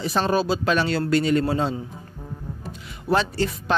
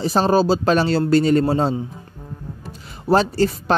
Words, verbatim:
isang robot pa lang yung binili mo nun. What if pa